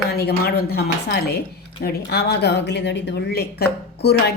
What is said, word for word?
ನಾನೀಗ ಮಾಡುವಂತಹ ಮಸಾಲೆ ನೋಡಿ, ಆವಾಗವಾಗಲೇ ನೋಡಿ ಇದು ಒಳ್ಳೆ ಕರ್ಕೂರಾಗಿ